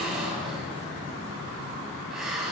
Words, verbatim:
(no speech)